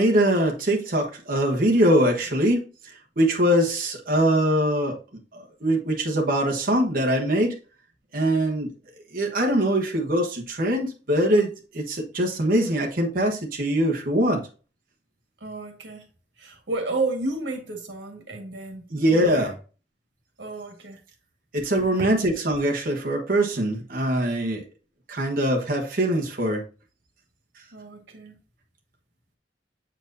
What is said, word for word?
made a TikTok uh, video actually, which was uh, whi- which is about a song that I made, and it, I don't know if it goes to trend, but it it's just amazing. I can pass it to you if you want. Oh, okay. Wait, oh, you made the song and then Yeah, okay. Oh, okay. it's a romantic song actually for a person I kind of have feelings for. Oh, okay.